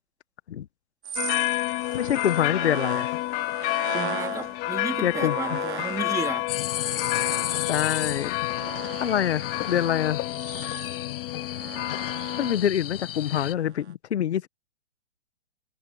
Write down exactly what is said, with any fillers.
ไม่ใช่กุมภาพันธ์เดือนอะไรกุมภาพันธ์กับมียี่สิบแปดวันมันมีอีกอ่ะใช่อะไรอ่ะเดือนอะไรอ่ะมันมีเดือนอื่นนอกจากกุมภาพันธ์ที่มียี่สิบ